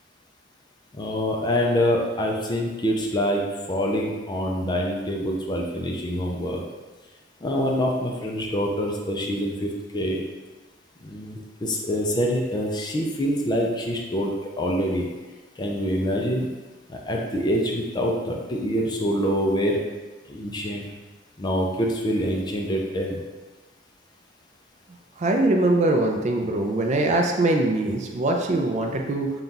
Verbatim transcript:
Uh, and uh, I've seen kids like falling on dining tables while finishing homework. Uh, one of my friend's daughters, uh, she's in fifth grade, mm, this, uh, said uh, she feels like she's told already. Can you imagine uh, at the age without thirty years old or were ancient? Now kids feel ancient at ten. I remember one thing, bro. When I asked my niece what she wanted to